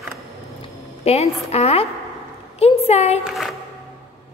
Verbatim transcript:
Pens are inside.